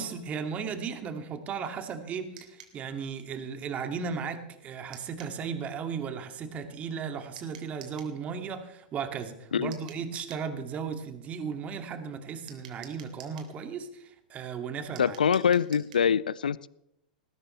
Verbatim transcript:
بص هي الميه دي احنا بنحطها على حسب ايه، يعني العجينه معاك حسيتها سايبه قوي ولا حسيتها تقيله، لو حسيتها تقيله هتزود ميه وهكذا. برضو ايه تشتغل بتزود في الدقيق والميه لحد ما تحس ان العجينه قوامها كويس آه ونافع طب معاك. قوامها كويس دي ازاي؟ اصل انا